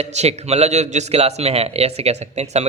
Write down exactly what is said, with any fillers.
शिक्षक मतलब जो जिस क्लास में है ऐसे कह सकते हैं। समय